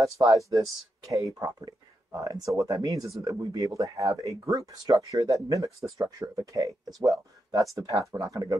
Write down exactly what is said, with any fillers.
specifies this K property. Uh, and so what that means is that we'd be able to have a group structure that mimics the structure of a K as well. That's the path we're not going to go